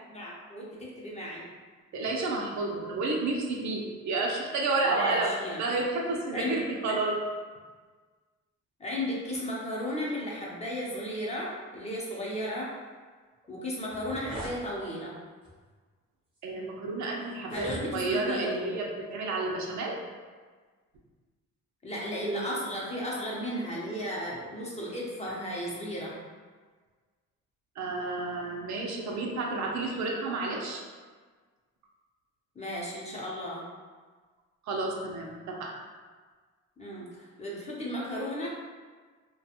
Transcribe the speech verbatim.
مع وأنتِ تكتبي معي. ما تقلقيش أنا هاحفظه، أنا باقول لِك نِفْسي فيه، يعني مش محتاجة ورقة وقلم، ماشي. ده هيتحفظ في عندِك ذاكرتي خلاص. عندِك كيس مكرونة من لحباية صغيرة، اللي هي صغيرة، وكيس مكرونة حباية طويلة. آآ المكرونة أنهي حبّاية هادول صغيّرة بتفرديهم. اللي هي بتتعمل على البشاميل؟ لأ، لإن أصغر في أصغر منها اللي هي نُص الإدفر هاي صغيرة. آآ ماشي، طَب ينفع تبعتي لي صورتها معلش؟ ماشي إن شاء الله. خلاص تمام، اتفقنا. إمم، بتحطّي المكرونة